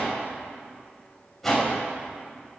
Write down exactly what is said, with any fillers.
(no speech)